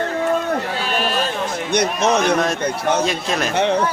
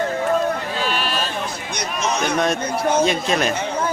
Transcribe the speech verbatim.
Nhưng chết này